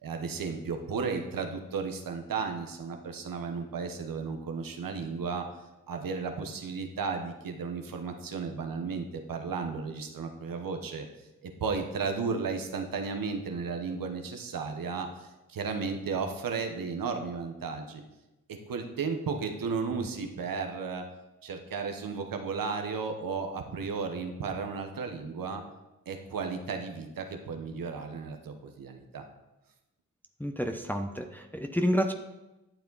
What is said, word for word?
ad esempio, oppure i traduttori istantanei. Se una persona va in un paese dove non conosce una lingua, avere la possibilità di chiedere un'informazione banalmente parlando, registrare una propria voce e poi tradurla istantaneamente nella lingua necessaria, chiaramente offre degli enormi vantaggi. E quel tempo che tu non usi per cercare su un vocabolario o a priori imparare un'altra lingua è qualità di vita che puoi migliorare nella tua quotidianità. Interessante. E ti ringrazio